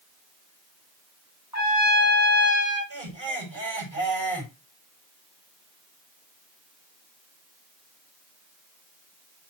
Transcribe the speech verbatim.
(no speech)